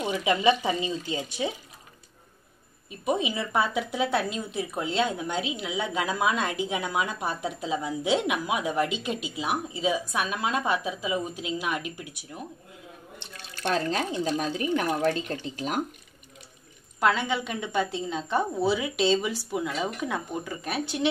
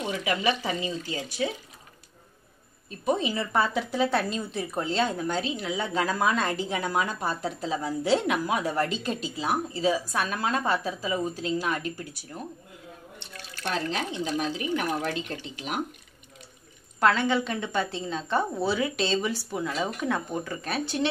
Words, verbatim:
ஒரு டம்ளர் தண்ணி ஊற்றியாச்சு. இப்போது இன்னொரு பாத்திரத்தில் தண்ணி ஊற்றிருக்கோம் இல்லையா, இந்த மாதிரி நல்லா கனமான அடிகனமான பாத்திரத்தில் வந்து நம்ம அதை வடிகட்டிக்கலாம். இதை சன்னமான பாத்திரத்தில் ஊற்றுனீங்கன்னா அடி பிடிச்சிடும். பாருங்கள், இந்த மாதிரி நம்ம வடிகட்டிக்கலாம். பனங்கல்கண்டு பார்த்தீங்கன்னாக்கா ஒரு டேபிள் ஸ்பூன் அளவுக்கு நான் போட்டிருக்கேன். சின்ன